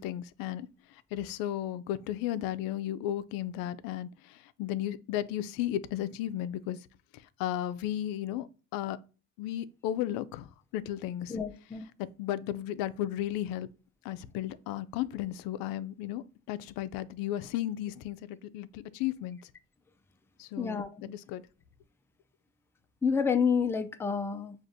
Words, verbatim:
things. And it is so good to hear that you know you overcame that, and then you that you see it as achievement, because uh, we you know uh, we overlook little things Yes, yes. that but that, re- that would really help us build our confidence. So I am you know touched by that, that you are seeing these things as little, little achievements. So Yeah. that is good. You have any like uh